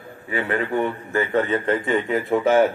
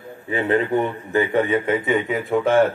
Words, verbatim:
ये मेरे को देखकर ये कहती है कि छोटा है